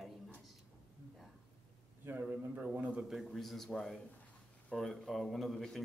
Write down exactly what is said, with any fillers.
very much. Yeah. Yeah, I remember one of the big reasons why, or uh, one of the big things